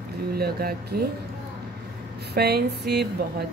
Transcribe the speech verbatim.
glue लगा के friends ये बहुत